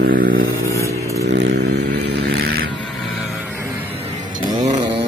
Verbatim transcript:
(no speech)